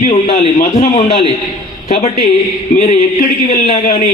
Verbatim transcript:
ఉండాలి, మధురం ఉండాలి. కాబట్టి మీరు ఎక్కడికి వెళ్ళినా కానీ